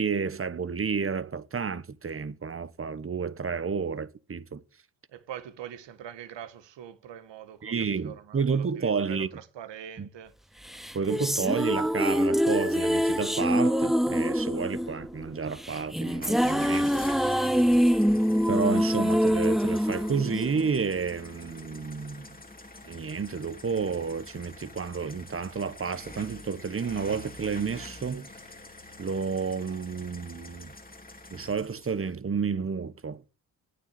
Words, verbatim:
e fai bollire per tanto tempo, no? Fa due, tre ore, capito? E poi tu togli sempre anche il grasso sopra in modo che il Sì, fiore non è poi quello dopo be- bello togli, trasparente. poi The dopo togli la carne, le cose, le metti da parte e se vuoi le puoi anche mangiare a parte, non mangi niente. Però insomma te le, te le fai così e, mm, e niente, dopo ci metti quando intanto la pasta, tanto il tortellino una volta che l'hai messo lo, mm, di solito sta dentro un minuto,